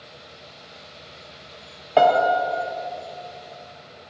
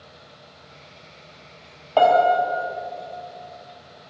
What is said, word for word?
(no speech)